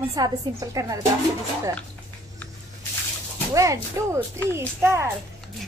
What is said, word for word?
साधं सिंपल करणार असं दिसतं. One two three star.